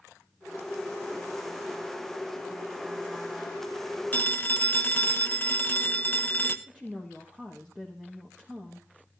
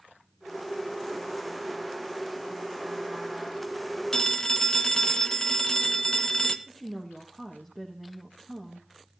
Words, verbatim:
But you know your heart is better than your tongue.